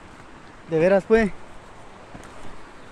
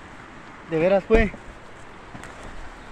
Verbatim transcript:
De veras, pues.